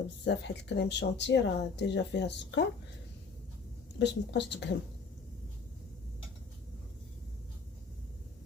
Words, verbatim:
بزاف حيت الكريم شونتي راه ديجا فيها السكر باش مبقاش تقهم.